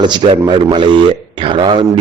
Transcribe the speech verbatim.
அழைச்சிட்டார் மறுமலையே. யாராலும்